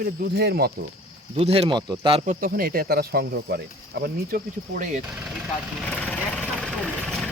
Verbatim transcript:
দুধের মতো দুধের মতো তারপর তখন এটা তারা সংগ্রহ করে। আবার নিচেও কিছু পড়ে গেছে এই কাজগুলো